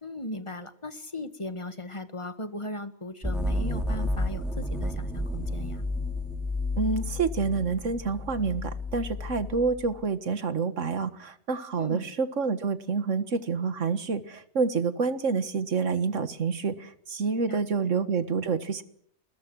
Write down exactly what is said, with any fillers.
嗯，明白了。那细节描写太多啊，会不会让读者没有办法有自己的想象空间呀？嗯，细节呢能增强画面感，但是太多就会减少留白啊。那好的嗯，诗歌呢，就会平衡具体和含蓄，用几个关键的细节来引导情绪，其余的就了解。留给读者去想。